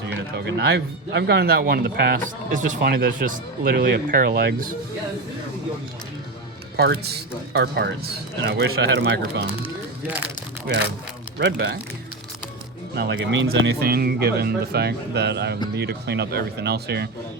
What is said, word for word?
unit token. I've I've gotten that one in the past. It's just funny that it's just literally a pair of legs. Parts are parts, and I wish I had a microphone. We have Redback. Not like it means anything, given the fact that I need to clean up everything else here.